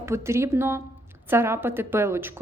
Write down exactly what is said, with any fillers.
потрібно царапати пилочкою.